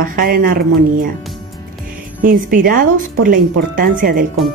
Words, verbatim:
trabajar en armonía. Inspirados por la importancia del compromiso,